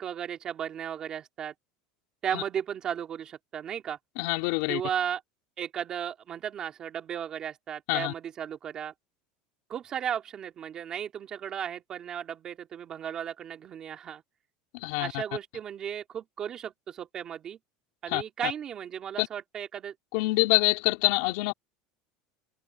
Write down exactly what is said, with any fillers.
Plastic वगैरेच्या बरण्या वगैरे असतात. हां. त्यामध्ये पण चालू करू शकता नाही का? हां, बरोबर आहे ते. किंवा एखादं म्हणतात ना असं डब्बे वगैरे असतात हां, हां. त्यामध्ये चालू करा. खूप सारे ऑप्शन आहेत म्हणजे नाही तुमच्याकडं आहेत बरण्या, डब्बे तर तुम्ही भंगारवाल्याकडनं घेऊन या. हां, हां, अशा हां, गोष्टी हां. म्हणजे खूप करू शकतो सोप्यामध्ये हां, आणि हां. काही नाही म्हणजे मला पण असं वाटतं एखादं कुंडी बागायत करताना अजून